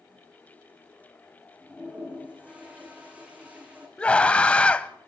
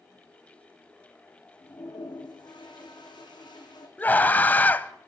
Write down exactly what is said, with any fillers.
(no speech)